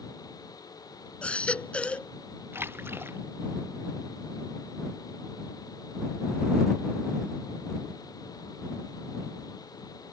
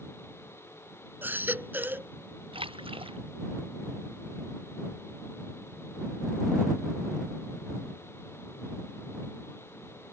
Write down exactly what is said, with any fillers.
(no speech)